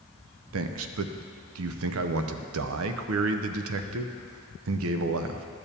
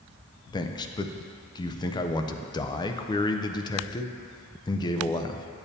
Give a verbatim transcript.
Thanks, but do you think I want to die? Queried the detective, and gave a laugh.